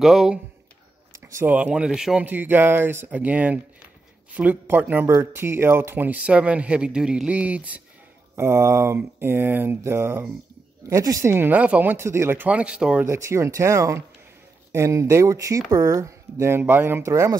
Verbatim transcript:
go. So I wanted to show them to you guys. Again, Fluke part number T L twenty-seven, heavy duty leads. Um, and um, interesting enough, I went to the electronics store that's here in town, and they were cheaper than buying them through Amazon.